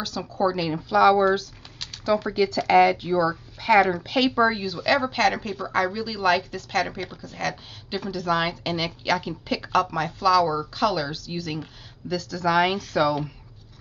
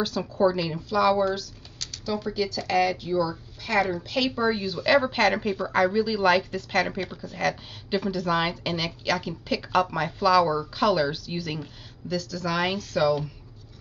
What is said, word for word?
some coordinating flowers. Don't forget to add your pattern paper. Use whatever pattern paper. I really like this pattern paper because it had different designs, and I can pick up my flower colors using this design. So